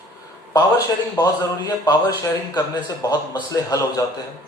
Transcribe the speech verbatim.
Power sharing बहुत जरूरी है। पावर शेयरिंग करने से बहुत मसले हल हो जाते हैं।